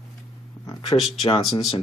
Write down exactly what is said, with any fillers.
Uh, Chris Johnson,